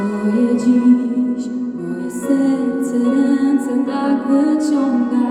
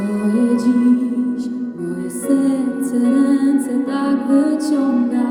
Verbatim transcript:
Moje dziś, moje serce ręce tak wyciąga.